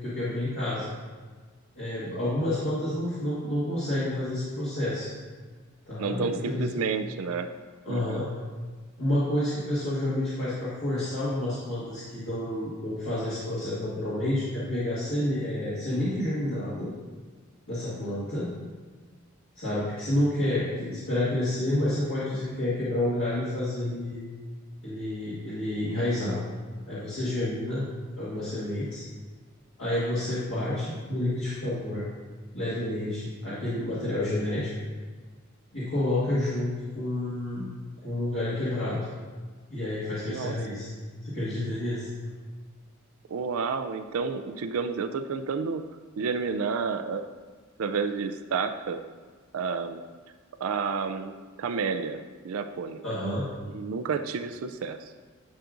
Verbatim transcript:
que eu quero ter em casa. Eh, algumas plantas não f não não conseguem fazer esse processo, tá, Não tão eles simplesmente, né. Aham. Uhum. Uma coisa que o pessoal geralmente faz para forçar algumas plantas que não não fazem esse processo naturalmente, é pegar seme eh, semente germinada dessa planta, sabe, porque você não quer que esperar crescer, mas você pode você quer quebrar um galho e fazer ele ele ele enraizar. Aí você germina algumas sementes, aí você bate no liquidificador levemente aquele material genético e coloca junto com com o galho quebrado, e aí faz crescer a Nossa. raiz. Você acredita nisso? Uau! Então, digamos, eu estou tentando germinar, hã, através de estaca, a a camélia japônica, Aham. e nunca tive sucesso.